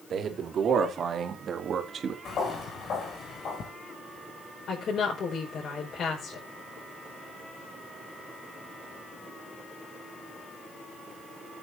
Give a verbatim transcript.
They had been glorifying their work too. I could not believe that I had passed it.